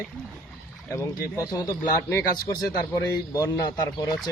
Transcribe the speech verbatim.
এবং কি প্রথমত ব্লাড নিয়ে কাজ করছে, তারপরে এই বন্যা, তারপর হচ্ছে